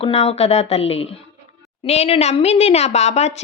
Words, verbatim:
చేసుకున్నావు కదా తల్లి. నేను నమ్మింది నా బాబా